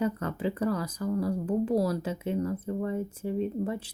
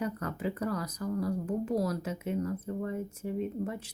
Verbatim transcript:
Така прикраса у нас бубон такий називається. Бачите?